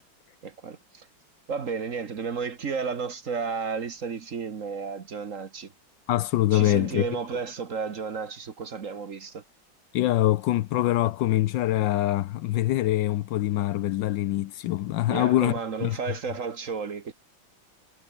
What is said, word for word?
È quello. Va bene, niente, dobbiamo arricchire la nostra lista di film e aggiornarci. Ci Assolutamente. sentiremo presto per aggiornarci su cosa abbiamo visto. Io com- proverò a cominciare a vedere un po' di Marvel dall'inizio. Mi Auguro. raccomando, non fare strafalcioni, che